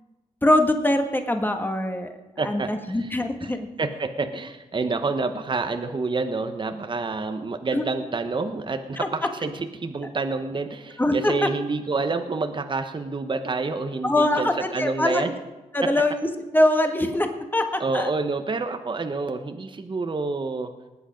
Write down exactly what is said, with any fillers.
Pro Duterte ka ba or anti Duterte? Ay naku, napaka-ano ho 'yan 'no, napaka-magandang tanong at napaka-sensitibong tanong din. Kasi hindi ko alam kung magkakasundo ba tayo o Oo, hindi diyan ako sa din, eh, tanong na parang 'yan. nagdadalawang isip na ako kanina. Oo 'no, pero ako ano, hindi siguro